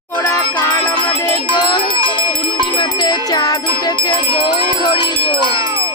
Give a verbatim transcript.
ওরা কাল আমাদের পূর্ণিমাতে চাঁদ উঠেছে গৌর হরি গো।